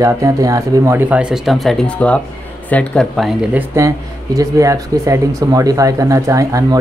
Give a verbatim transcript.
जाते हैं तो यहाँ से भी मॉडिफाई सिस्टम सेटिंग्स को आप सेट कर पाएंगे। देखते हैं कि जिस भी ऐप्स की सेटिंग्स को मॉडिफाई करना चाहें, अनमॉडिफाई